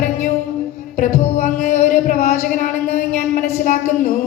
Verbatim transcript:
പറഞ്ഞു, പ്രഭു അങ്ങ് ഒരു പ്രവാചകനാണെന്ന് ഞാൻ മനസ്സിലാക്കുന്നു.